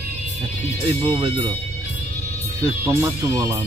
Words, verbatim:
Dari bu bedro. Söz tomat tu bolam.